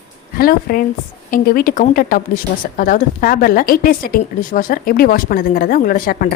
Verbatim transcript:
Hello friends, எங்கள் வீட்டு counter top dish washer, அதாவது ஃபேபரில் eight days setting dish washer எப்படி வாஷ் பண்ணுதுங்கிறத உங்களோட ஷேர் பண்ணுறேன்.